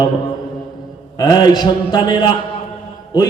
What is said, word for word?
এই সন্তানেরা ওই